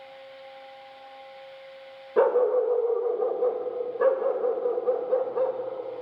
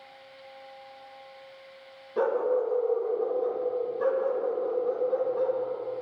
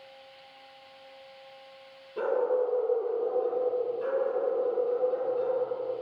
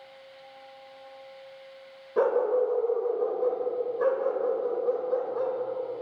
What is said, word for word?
(no speech)